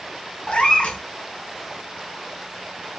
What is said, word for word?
(no speech)